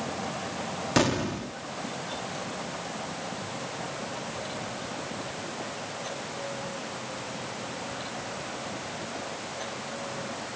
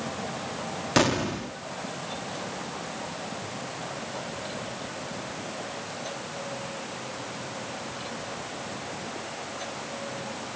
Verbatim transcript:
(no speech)